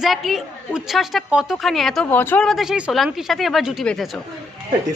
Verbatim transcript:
Exactly উচ্ছ্বাসটা কতখানি এত বছর বাদে সেই সোলাঙ্কির সাথে এবার জুটি বেঁধেছো?